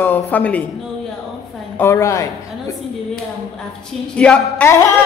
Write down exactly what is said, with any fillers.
Your family? No, we are all fine. All right. I don't see the way I'm, I've changed. Yeah.